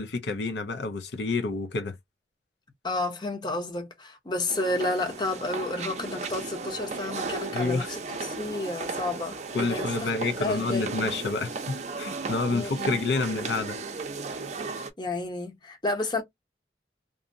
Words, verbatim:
اللي فيه كابينة بقى وسرير وكده. اه، فهمت قصدك. بس لا لا، تعب قوي وارهاق انك تقعد ستاشر ساعة مكانك على ايوه. نفس الكرسي، صعبة. كل شوية بقى ايه كنا الواحد نقعد نتمشى بقى نقعد بنفك رجلينا من القعدة. يا عيني. لا بس